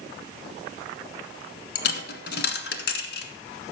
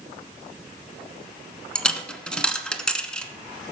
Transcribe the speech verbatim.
(no speech)